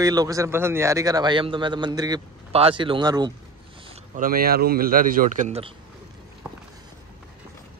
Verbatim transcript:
ये लोकेशन पसंद नहीं आ रही, करा भाई हम तो मैं तो मंदिर के पास ही लूँगा रूम, और हमें यहाँ रूम मिल रहा है रिजॉर्ट के अंदर।